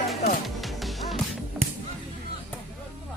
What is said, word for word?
Ito.